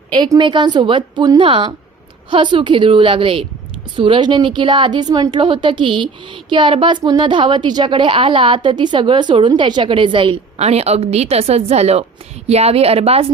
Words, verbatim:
एकमेकांसोबत पुन्हा हसू खिदळू लागले. सूरजने निकीला आधीच म्हटलं होतं की की अरबाज पुन्हा धावत तिच्याकडे आला तर ती सगळं सोडून त्याच्याकडे जाईल आणि अगदी तसंच झालं. यावेळी अरबाज